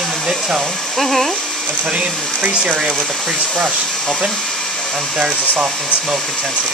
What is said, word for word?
in the mid-tone mm-hmm. and putting it in the crease area with a crease brush. Open, and there's a softening smoke intensity.